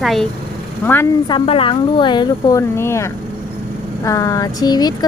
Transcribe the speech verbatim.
ใส่มันสำปะหลังด้วยทุกคนเนี่ยชีวิตก็